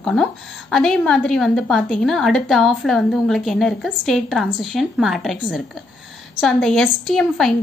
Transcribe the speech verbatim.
அதே மாதிரி வந்து பாத்தீங்கன்னா அடுத்த ஆஃப்ல வந்து உங்களுக்கு என்ன இருக்கு ஸ்டேட் டிரான்சிஷன் மேட்ரிக்ஸ் இருக்கு சோ அந்த S T M find